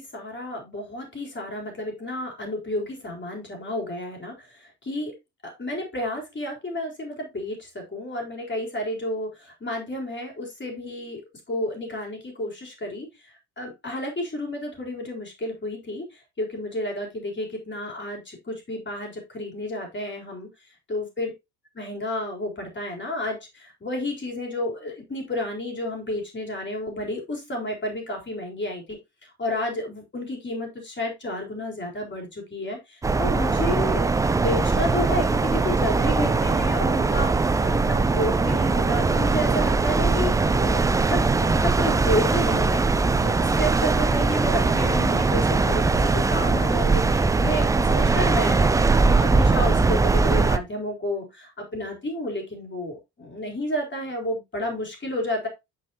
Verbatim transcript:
सारा बहुत ही सारा मतलब इतना अनुपयोगी सामान जमा हो गया है ना कि अ, मैंने प्रयास किया कि मैं उसे मतलब बेच सकूं और मैंने कई सारे जो माध्यम हैं उससे भी उसको निकालने की कोशिश करी। अ, हालांकि शुरू में तो थोड़ी मुझे मुश्किल हुई थी क्योंकि मुझे लगा कि देखिए कितना आज कुछ भी बाहर जब खरीदने जाते हैं हम तो फिर महंगा वो पड़ता है ना आज। वही चीज़ें जो इतनी पुरानी जो हम बेचने जा रहे हैं वो भले ही उस समय पर भी काफ़ी महंगी आई थी और आज व उनकी कीमत तो शायद चार गुना ज़्यादा बढ़ चुकी है। तो मुझे बेचना तो है क्योंकि देखिए जल्दी कहते हैं और उनका मतलब उपयोग भी नहीं होता। तो मुझे ऐसा लगता है कि मतलब इसका कोई उपयोग ही नहीं है। इससे अच्छा तो है कि मैं रख के रहूँ कि किसी को किसी काम का मैं सोचती मैं हमेशा उसको अपने माध्यमों को अपनाती हूँ लेकिन वो नहीं जाता है, वो बड़ा मुश्किल हो जाता है।